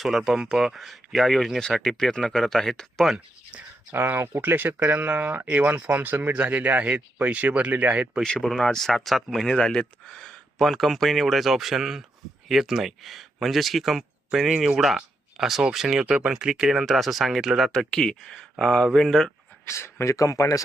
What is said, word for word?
Solar pump या योजनेसाठी प्रयत्न करत आहेत। पण कुठल्या शेतकऱ्यांना ए वन फॉर्म सबमिट झालेले आहेत, पैसे भरलेले आहेत, पैसे भरून आज सात सात महिने झालेत, पण कंपनी निवडायचं ऑप्शन येत नाही। म्हणजेच की कंपनी निवडा असं ऑप्शन येतोय, पण क्लिक केल्यानंतर असं सांगितलं जातं की वेंडर म्हणजे कंपन्या